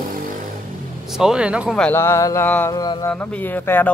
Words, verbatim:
Xấu thì nó không phải là là là, là nó bị tè đầu